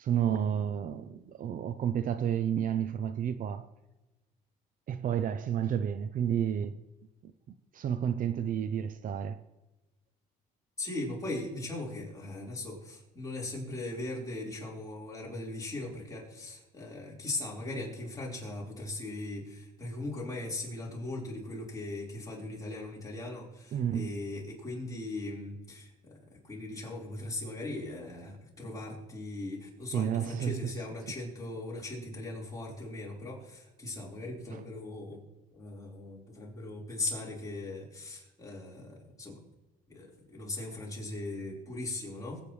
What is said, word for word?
Sono ho ho completato i miei anni formativi qua e poi dai, si mangia bene, quindi sono contento di di restare. Sì, ma poi diciamo che eh, adesso non è sempre verde, diciamo, l'erba del vicino, perché eh, chissà, magari anche in Francia potresti, perché comunque ormai hai assimilato molto di quello che, che fa di un italiano un italiano Mh. e, e quindi, eh, quindi diciamo che potresti magari eh, trovarti, non Sì, so, il tuo nella stessa francese se ha un situazione. accento, un accento italiano forte o meno, però chissà, magari potrebbero, eh, potrebbero pensare che, eh, insomma, eh, non sei un francese purissimo, no?